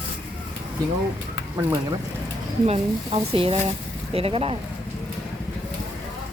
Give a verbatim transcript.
จริงก็มันเหมือนกันไหมเหมือนเอาสีอะไรอะสีอะไรก็ได้